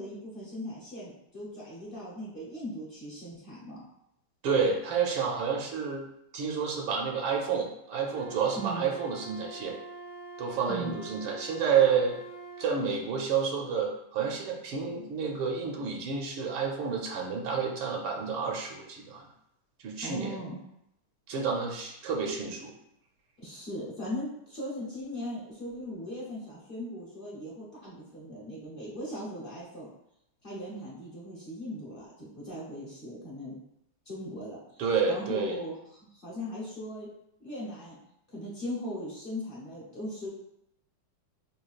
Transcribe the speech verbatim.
一部分生产线就转移到那个印度去生产嘛。对，他要想，好像是听说是把那个 iPhone，iPhone 主要是把 iPhone 的生产线都放在印度生产。现在在美国销售的，好像现在凭那个印度已经是 iPhone 的产能大概占了百分之二十，我记得啊，就去年增长的特别迅速。是，反正说是今年，说是五月份想宣布说以后大部分的那个美国销售的 iPhone， 它原产地就会是印度了，就不再会是可能中国了。对，然后好像还说越南可能今后生产的都是